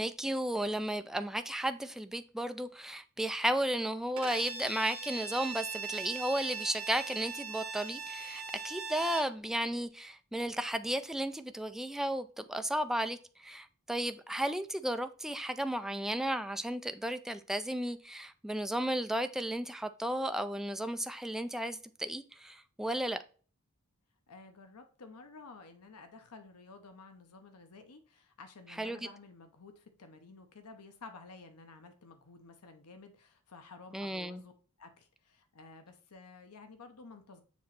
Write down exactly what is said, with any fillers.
معاكِ، ولمّا يبقى معاكِ حد في البيت برضه بيحاول إن هو يبدأ معاكِ النظام، بس بتلاقيه هو اللي بيشجعِك إن أنتِ تبطّليه، أكيد ده ب يعني من التحديات اللي أنتِ بتواجهيها وبتبقى صعبة عليكِ. طيب هل أنتِ جرّبتِ حاجة معيّنة عشان تقدري تلتزمي بنظام الdiet اللي أنتِ حاطاه أو النظام الصحّي اللي أنتِ عايزة تبدئيه والّا لأ؟ آآ جرّبت مرّة إن أنا أدخّل الرياضة مع النظام الغذائي، عشان لمّا حلو أنا جدًا. باعمل مجهود في التمارين وكده بيصعب عليّا إن أنا عملت مجهود مثلًا جامد، فحرام إمم. أبوّظه بالأكل. آآ بس آه يعني برضه ما انتظمتش